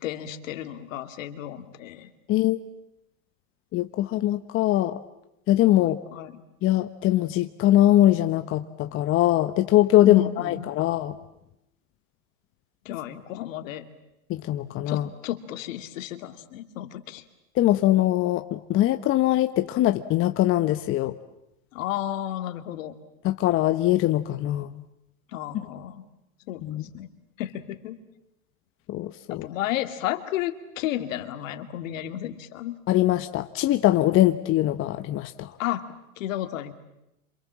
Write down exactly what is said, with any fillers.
点してるのが西武音って。えー横浜か。いや、ではいも、はい。いや、でも実家の青森じゃなかったから、で、東京でうんうもないかん。ら、じゃあ横浜で見たのかちょ、な。ちょっと進出してたんですね、その時。でも、その、大学の周りってかなり田舎なんですよ。ああ、なるほど。だから言えるのかな。ああ、そううん、なんですね。そうそう。あと前、サークル K みたいな名前のコンビニありませんでした？ありました。チビタのおでんっていうのがありました。あ、聞いたことあり